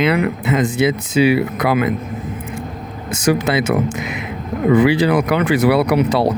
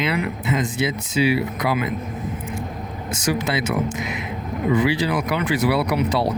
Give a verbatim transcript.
Ryan has yet to comment. Subtitle: Regional countries welcome talks.